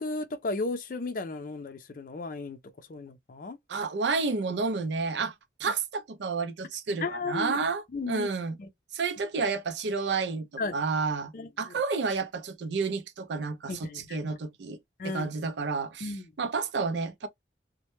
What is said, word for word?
クとか洋酒みたいなの飲んだりするの？ワインとかそういうのか？あ、ワインも飲むね。あ、パスタとかは割と作るかああー、な。うんうん。うん。そういう時はやっぱ白ワインとそうか、赤ワインはやっぱちょっと牛肉とかなんかみたいそっち系の時ってな。感じだから、うん。うん。まあパスタはね、